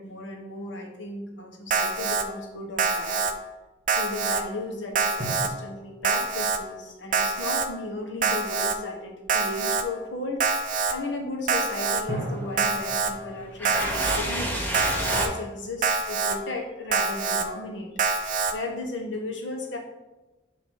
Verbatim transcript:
more and more, I think our society becomes good or bad. So the values that we consistently practices, and it's not merely the words that it claims to uphold. I mean, a good society is the one where people are treated with dignity, where values exist to protect rather than dominate, where these individuals can